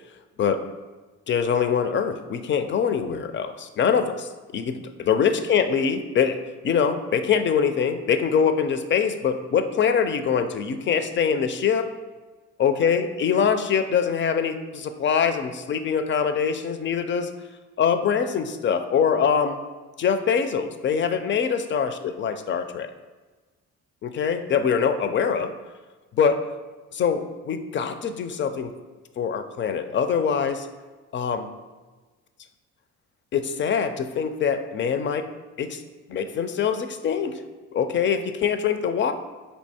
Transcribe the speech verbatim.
But there's only one Earth. We can't go anywhere else. None of us. Even the rich can't leave. They, you know, they can't do anything. They can go up into space, but what planet are you going to? You can't stay in the ship. Okay? Elon's ship doesn't have any supplies and sleeping accommodations. Neither does uh, Branson's stuff or um, Jeff Bezos. They haven't made a starship like Star Trek. Okay? That we are not aware of. But so we got to do something for our planet. Otherwise, um, it's sad to think that man might ex make themselves extinct. Okay, if you can't drink the water,